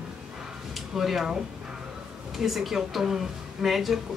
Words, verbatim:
L'Oreal. Esse aqui é o tom média,